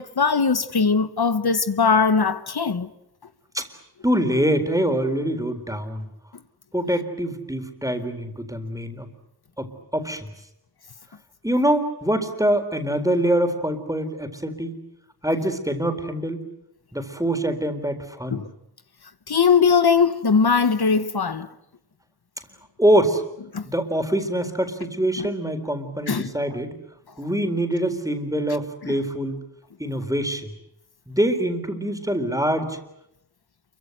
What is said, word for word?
value stream of this bar napkin. Too late, I already wrote down. Protective deep diving into the main op- op- options. You know what's the another layer of corporate absurdity I just cannot handle? The forced attempt at fun. Team building, the mandatory fun. Ours, the office mascot situation, my company decided we needed a symbol of playful innovation. They introduced a large